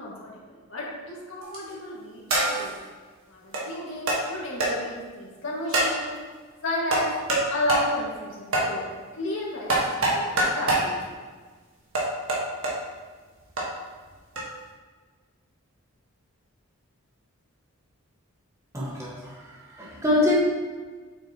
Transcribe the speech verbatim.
comfortable, but discomfortable leads to harder thinking, good increase conversion, silence, allow confusion flow, clear message, Content